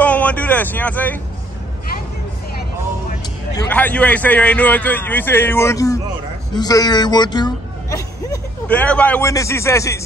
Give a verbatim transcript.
don't want to do that, Shionte? I didn't say I didn't oh, want to. Yeah. You, how, you ain't say you ain't doing it. You ain't say you want to. You say you ain't want to. Everybody witness. She said she.